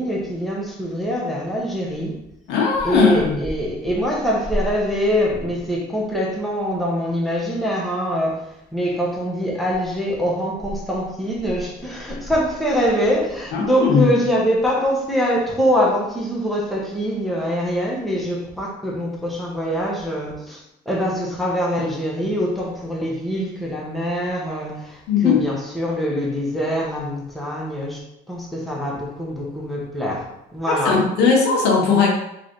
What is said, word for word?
qui vient de s'ouvrir vers l'Algérie. Ah. Et, et, et moi, ça me fait rêver, mais c'est complètement dans mon imaginaire. Hein. Mais quand on dit Alger, Oran, Constantine, je, ça me fait rêver. Ah. Donc, euh, j'y avais pas pensé à, trop avant qu'ils ouvrent cette ligne aérienne, mais je crois que mon prochain voyage, euh, eh ben, ce sera vers l'Algérie, autant pour les villes que la mer, euh, mm-hmm. que bien sûr le, le désert, la montagne. Je pense que ça va beaucoup, beaucoup me plaire. Voilà. C'est intéressant, ça, on pourrait